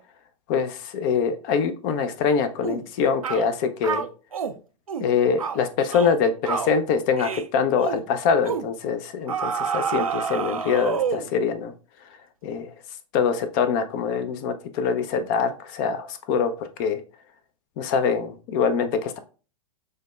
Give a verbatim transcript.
Pues eh, hay una extraña conexión que hace que eh, las personas del presente estén afectando al pasado. Entonces, entonces así empieza el enredo de esta serie, ¿no? Eh, s- todo se torna, como el mismo título dice, dark, o sea, oscuro, porque no saben igualmente qué está